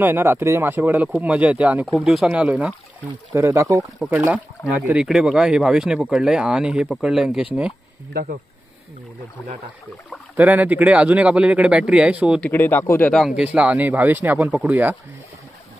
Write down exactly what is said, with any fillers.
आहे ना रात्री मासे पकडायला खूप मजा येते आणि खूप दिवसांनी आलोय ना तर दाखव पकडला तर इकडे बघा हे भावेशने पकडलंय आणि हे पकडलंय अंकेशने दाखव तर आहे ना तिकडे अजून एक आपल्याला इकडे बॅटरी आहे सो तिकडे दाखवते आता अंकेशला आणि भावेशने आपण पकडूया